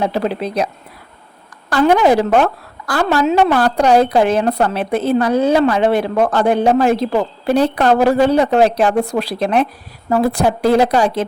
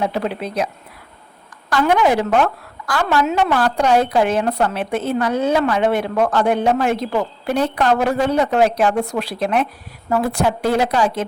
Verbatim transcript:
നട്ടുപിടിപ്പിക്കുക. അങ്ങനെ വരുമ്പോൾ ആ മണ്ണ് മാത്രമായി കഴിയണ സമയത്ത് ഈ നല്ല മഴ വരുമ്പോൾ അതെല്ലാം അഴുകിപ്പോകും. പിന്നെ ഈ കവറുകളിലൊക്കെ വെക്കാതെ സൂക്ഷിക്കണേ. നമുക്ക് ചട്ടിയിലൊക്കെ ആക്കിയിട്ട്